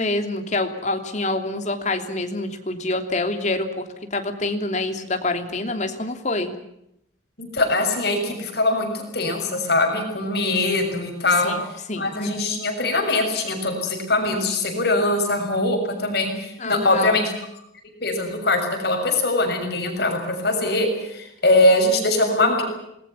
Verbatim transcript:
mesmo, que al- al- tinha alguns locais mesmo, tipo de hotel e de aeroporto que tava tendo, né, isso da quarentena, mas como foi? Então, assim, a equipe ficava muito tensa, sabe? Com medo e tal. Sim, Mas a sim. gente tinha treinamento, tinha todos os equipamentos de segurança, roupa também. Ah, Não, obviamente não legal. tinha limpeza do quarto daquela pessoa, né? Ninguém entrava para fazer. É, a gente deixava uma